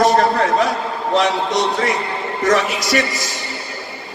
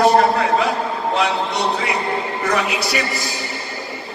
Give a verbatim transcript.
Siya pa, diba? One, two, three. Pero ang exits,